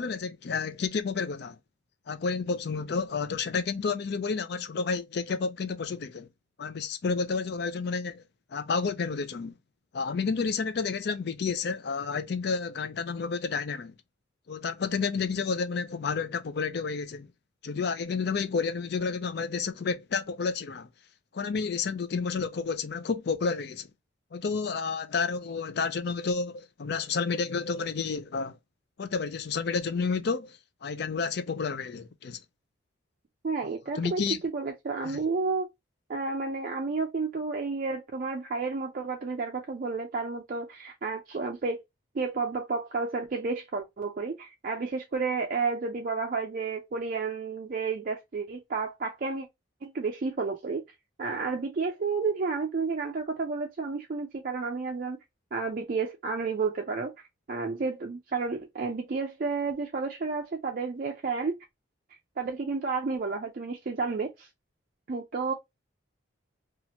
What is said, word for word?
যে কে কে পপের কথা, Colin pop সম্ভবত, তো সেটা কিন্তু আমি যদি বলি না, আমার ছোট ভাই কে কে পপ কিন্তু প্রচুর দেখে, মানে বিশেষ করে বলতে পারছি একজন মানে পাগল ফ্যান ওদের জন্য। আমি কিন্তু রিসেন্ট একটা দেখেছিলাম বিটিএস এর, আই থিঙ্ক গানটার নাম হবে ডাইনামাইট। তো তারপর থেকে আমি দেখি যে ওদের মানে খুব ভালো একটা পপুলারিটি হয়ে গেছে। যদিও আগে কিন্তু দেখো এই কোরিয়ান মিউজিক গুলো কিন্তু আমাদের দেশে খুব একটা পপুলার ছিল না, এখন আমি রিসেন্ট দু তিন বছর লক্ষ্য করছি মানে খুব পপুলার হয়ে গেছে। হয়তো আহ তার তার জন্য হয়তো আমরা সোশ্যাল মিডিয়াকে হয়তো মানে কি করতে পারি যে সোশ্যাল মিডিয়ার জন্যই হয়তো এই গানগুলো আজকে পপুলার হয়ে গেছে। হ্যাঁ, এটা তুমি তুমি কি ঠিকই বলেছো। আমিও আহ, মানে আমিও কিন্তু এই আহ, তোমার ভাইয়ের মতো বা তুমি যার কথা বললে তার মতো কে পপ বা পপ কালচারকে বেশ ফলো করি। আহ, বিশেষ করে আহ, যদি বলা হয় যে কোরিয়ান যে ইন্ডাস্ট্রি, তা তাকে আমি একটু বেশি ফলো করি। আহ, আর বিটিএস এর মধ্যে, হ্যাঁ, আমি তুমি যে গানটার কথা বলেছো আমি শুনেছি, কারণ আমি একজন বিটিএস আর্মি বলতে পারো। আহ, যেহেতু কারণ বিটিএস যে সদস্যরা আছে তাদের যে ফ্যান, তাদেরকে কিন্তু আর্মি বলা হয়, তুমি নিশ্চয়ই জানবে। তো